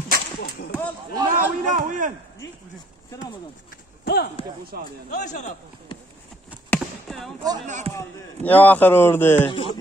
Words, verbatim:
وين وين وين كده رمضان ها يا اخر ورده